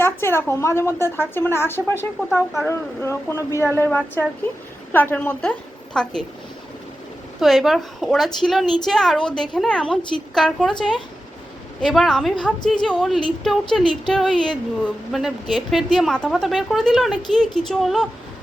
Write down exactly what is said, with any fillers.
যাচ্ছে, দেখো মাঝে মধ্যে থাকছে, মানে আশেপাশে কোথাও কারোর কোনো বিড়ালের বাচ্চা আর কি ফ্ল্যাটের মধ্যে থাকে। তো এবার ওরা ছিল নিচে আর ও দেখে না এমন চিৎকার করেছে। এবার আমি ভাবছি যে ওর লিফটে উঠছে, লিফটের ওই মানে গেট ফেট দিয়ে মাথা ফাথা বের করে দিল না কি কিছু হলো।